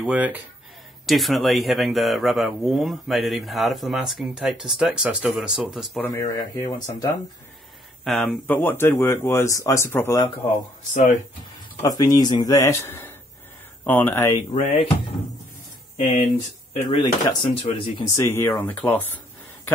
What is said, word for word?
work. Definitely having the rubber warm made it even harder for the masking tape to stick, so I've still got to sort this bottom area out here once I'm done. Um, but what did work was isopropyl alcohol, so I've been using that on a rag, and it really cuts into it, as you can see here on the cloth.